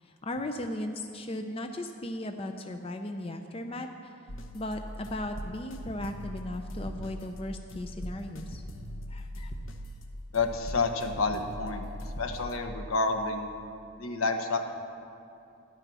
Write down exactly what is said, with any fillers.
Our resilience should not just be about surviving the aftermath, but about being proactive enough to avoid the worst case scenarios. That's such a valid point, especially regarding the livestock